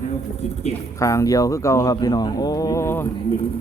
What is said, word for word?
ข้างเดียวคือเก่าครับพี่น้องโอ้